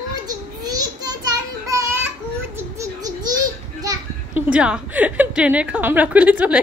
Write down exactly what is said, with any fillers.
যা ট্রেনের কামরা খুলে চলে